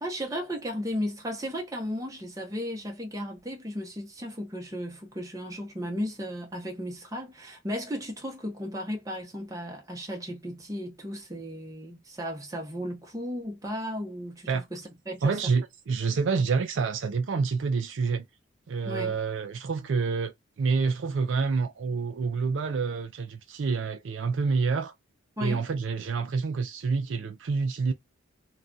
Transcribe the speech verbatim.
Ah, j'irais regarder mes strass. C'est vrai qu'à un moment, je les avais, j'avais gardés, puis je me suis dit, tiens, faut que je, faut que je, un jour, je m'amuse euh, avec Mistral. Mais est-ce que tu trouves que comparé, par exemple, à, à ChatGPT et tout, c'est, ça, ça vaut le coup ou pas, ou tu trouves Ben, que ça peut être en fait, ça? je, je sais pas, je dirais que ça, ça dépend un petit peu des sujets. Ouais, Euh, je trouve que, mais je trouve que quand même, au, au global, euh, ChatGPT est, est un peu meilleur. Et en ouais, fait, j'ai j'ai l'impression que c'est celui qui est le plus utilisé